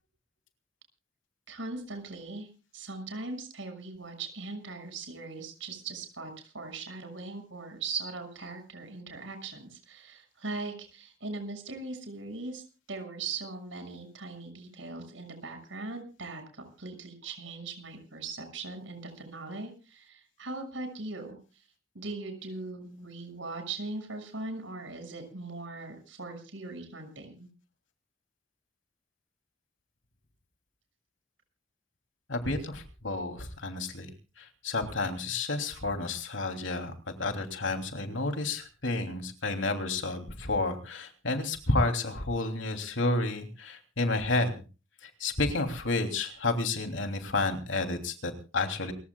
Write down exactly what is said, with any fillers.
Constantly. Sometimes I rewatch entire series just to spot foreshadowing or subtle character interactions. Like in a mystery series, there were so many tiny details in the background that completely changed my perception in the finale. How about you? Do you do rewatching for fun or is it more for theory hunting? A bit of both, honestly. Sometimes it's just for nostalgia, but other times I notice things I never saw before, and it sparks a whole new theory in my head. Speaking of which, have you seen any fan edits that actually